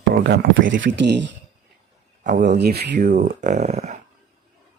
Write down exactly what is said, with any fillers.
program of activity, I will give you a